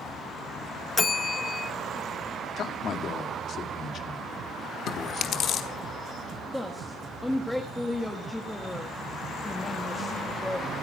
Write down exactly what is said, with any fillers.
Shut my door, said the ancient man. Thus, ungratefully, O Jupiter, remember